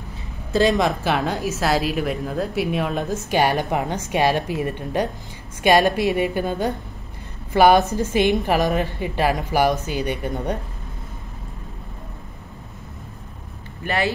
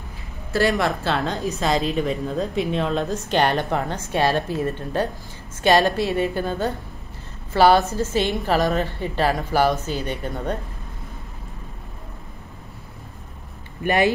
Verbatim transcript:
ഇത്രയും വർക്കാണ് ഈ സാരിയിൽ വരുന്നത്. പിന്നെ ഉള്ളത് സ്കാലപ്പാണ്. സ്കാലപ്പ് ചെയ്തിട്ടുണ്ട്. സ്കാലപ്പ് ചെയ്തേക്കുന്നത് ഫ്ലവേഴ്സിൻ്റെ സെയിം കളർ ഇട്ടാണ് ഫ്ലവേഴ്സ് ചെയ്തേക്കുന്നത്. ലൈറ്റ്